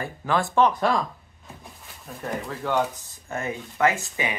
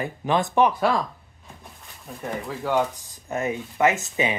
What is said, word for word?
Nice box, huh? Okay, we got a base stand.